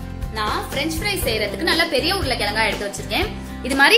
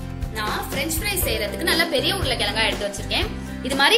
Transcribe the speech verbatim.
நான் French fries செய்யறதுக்கு நல்ல பெரிய உருளைக்கிழங்கா எடுத்து வச்சிருக்கேன். இது மாதிரி